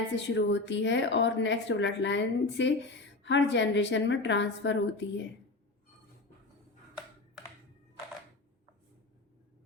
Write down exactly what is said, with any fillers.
से शुरू होती है और नेक्स्ट ब्लड लाइन से हर जनरेशन में ट्रांसफ़र होती है।